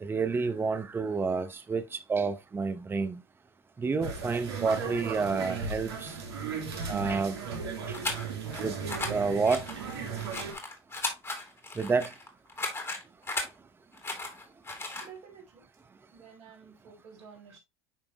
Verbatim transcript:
really want to uh, switch off my brain. Do you find pottery uh, helps uh, with uh, what with that? Definitely. When I'm focused on